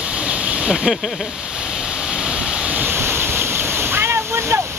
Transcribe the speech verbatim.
Out of window!